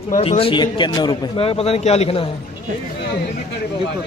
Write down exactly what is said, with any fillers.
तीनशे एक्क्याण्णव रुपये. पता नहीं क्या लिखना है.